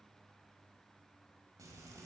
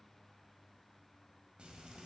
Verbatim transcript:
(no speech)